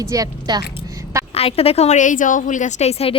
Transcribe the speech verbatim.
এই যে একটা আরেকটা দেখো আমার এই জবা ফুল গাছটা এই সাইডে